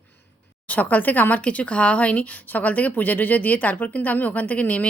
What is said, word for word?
সকাল থেকে আমার কিছু খাওয়া হয়নি। সকাল থেকে পূজা টুজা দিয়ে তারপর কিন্তু আমি ওখান থেকে নেমে